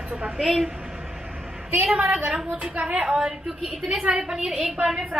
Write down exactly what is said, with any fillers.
का तेल तेल हमारा गर्म हो चुका है और क्योंकि इतने सारे पनीर एक बार में